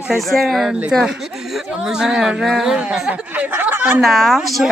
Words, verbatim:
再见的，那那那